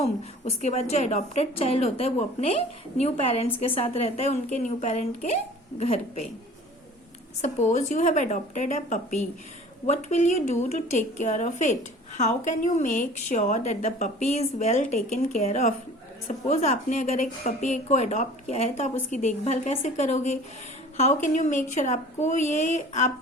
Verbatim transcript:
Home. उसके बाद जो एडॉप्टेड चाइल्ड होता है वो अपने न्यू पेरेंट्स के साथ रहता है, उनके न्यू पेरेंट के घर पे। Suppose you have adopted a puppy, what will you do to take care of it? How can you make sure that the puppy is well taken care of? Suppose आपने अगर एक puppy को adopt किया है तो आप उसकी देखभाल कैसे करोगे? How can you make sure, आपको ये आप